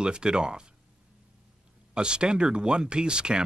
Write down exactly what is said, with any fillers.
lifted off. A standard one-piece camera